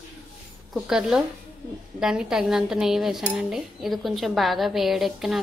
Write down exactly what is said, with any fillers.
కుక్కర్లో దానికి తగినంత నెయ్యి వేసానండి. ఇది కొంచెం బాగా వేడెక్కిన